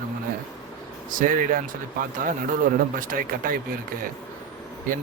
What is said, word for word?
நம்ம சரிடான்னு சொல்லி பார்த்தா நடுவில் ஒரு இடம் பஸ் ஆகி கட்டாகி போயிருக்கு.